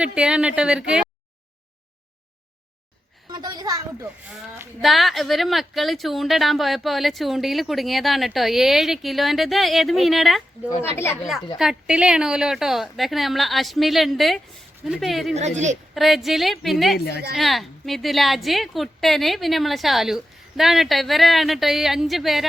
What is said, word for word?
കിട്ടിയാന്നിട്ടവർക്ക് ദാ ഇവര് മക്കള് ചൂണ്ടിടാൻ പോയപ്പോ പോലെ ചൂണ്ടിയിൽ കുടുങ്ങിയതാണ് കേട്ടോ. ഏഴ് കിലോന്റെത് ഏത് മീനാടാ? കട്ടിലാണോ കേട്ടോ. ഇതൊക്കെ നമ്മളെ അശ്മിലുണ്ട്, ഇതിന് പേര് റജില്, പിന്നെ ആ മിഥുലാജ്, കുട്ടന്, പിന്നെ നമ്മളെ ഷാലു. ഇതാണ് കേട്ടോ, ഇവരാണ് കേട്ടോ ഈ അഞ്ചു പേര്.